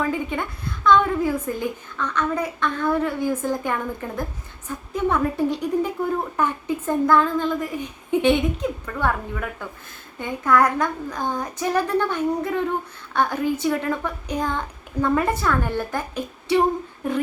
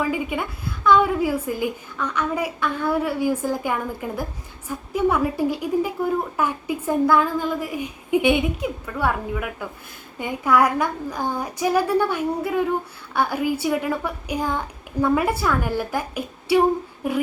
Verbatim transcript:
കൊണ്ടിരിക്കുന്ന ആ ഒരു വ്യൂസ് ഇല്ലേ, അവിടെ ആ ഒരു വ്യൂസിലൊക്കെയാണ് നിൽക്കുന്നത്. സത്യം പറഞ്ഞിട്ടെങ്കിൽ ഇതിൻ്റെയൊക്കെ ഒരു ടാക്ടിക്സ് എന്താണെന്നുള്ളത് എനിക്കിപ്പോഴും അറിഞ്ഞൂടാ കേട്ടോ. കാരണം ചിലതിന് ഭയങ്കര ഒരു റീച്ച് കിട്ടണം. ഇപ്പം നമ്മളുടെ ചാനലിലത്തെ ഏറ്റവും